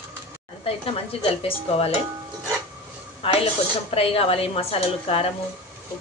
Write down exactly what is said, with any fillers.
అంతా ఇట్లా మంచిగా కలిపేసుకోవాలి. ఆయిల్లో కొంచెం ఫ్రై కావాలి. మసాలాలు, కారము,